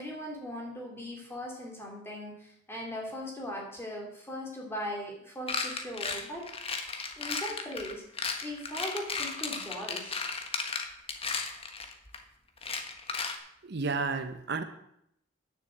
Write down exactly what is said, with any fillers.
Everyone want to be first in something and uh, first to achieve, first to buy, first to show. But in that race, we forget to joy. Yeah, and